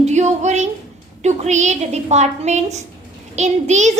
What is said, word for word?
endeavoring to create departments in these